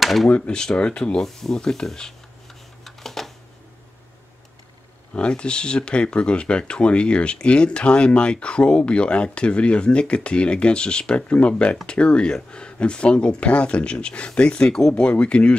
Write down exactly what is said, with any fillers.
I went and started to look. Look at this. All right, this is a paper, goes back twenty years. Antimicrobial activity of nicotine against a spectrum of bacteria and fungal pathogens. They think, oh boy, we can use